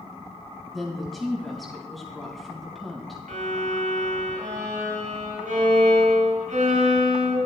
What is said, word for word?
Then the tea basket was brought from the punt.